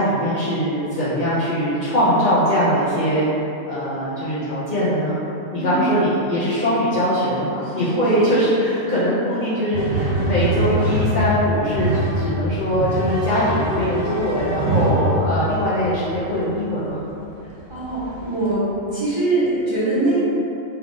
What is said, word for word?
里面是怎么样去创造这样的一些，呃，就是条件的呢？你刚刚说你也是双语教学的嘛，你会就是可能固定就是每周一、三、五是只只能说就是家里会用中文，然后，呃，另外那点时间会用英文吗？哦，我其实觉得那